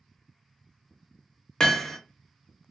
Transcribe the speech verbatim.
(no speech)